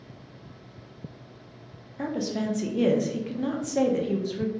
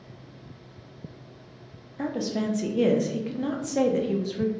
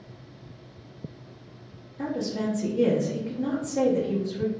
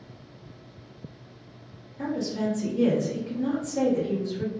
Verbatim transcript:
Hard as Fancy is, he could not say that he was rude